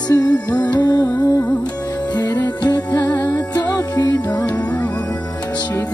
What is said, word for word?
を照れてた時の